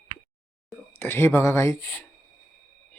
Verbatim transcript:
तर हे बघा गाईज,